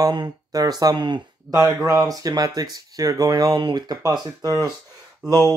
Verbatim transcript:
Um, there are some diagram schematics here going on with capacitors, load.